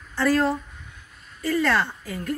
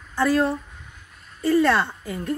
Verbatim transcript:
അറിയോ? ഇല്ല. എങ്കിൽ